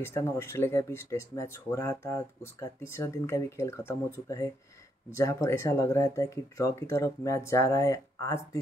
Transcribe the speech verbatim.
पाकिस्तान और ऑस्ट्रेलिया के बीच test match हो रहा था, उसका तीसरा दिन का भी खेल खत्म हो चुका है, जहां पर ऐसा लग रहा था कि ड्रॉ की तरफ मैच जा रहा है। आज